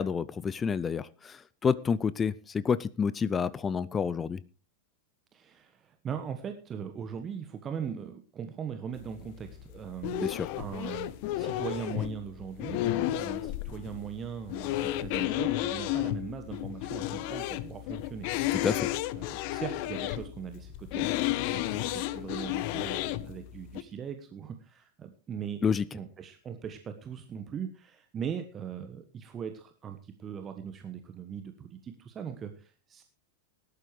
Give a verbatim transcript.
cadre professionnel d'ailleurs. Toi, de ton côté, c'est quoi qui te motive à apprendre encore aujourd'hui? Ben, en fait, heu, aujourd'hui, il faut quand même, heu, comprendre et remettre dans le contexte. Hem, C'est sûr. un citoyen moyen d'aujourd'hui et un citoyen moyen aux États-Unis n'a pas la même masse d'informations à comprendre pour pouvoir fonctionner. Tout à fait. Heu, certes, il y a des choses qu'on a laissées de côté, qu'il faudrait même avec du du silex ou heu, mais Logique. on pêche on pêche pas tous non plus. Mais heu, il faut être un petit peu avoir des notions d'économie, de politique, tout ça donc heu,